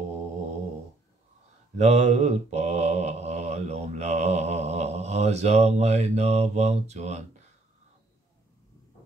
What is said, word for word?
lalpa lom la azangai na wang chuan